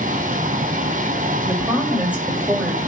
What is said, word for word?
The prominence of foreign